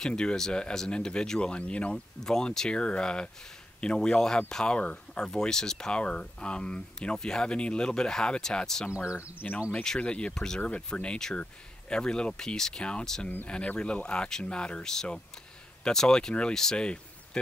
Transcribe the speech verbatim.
can do as a as an individual, and you know, volunteer. Uh, you know, we all have power. Our voice is power. Um, you know, if you have any little bit of habitat somewhere, you know, make sure that you preserve it for nature. Every little piece counts, and and every little action matters. So that's all I can really say.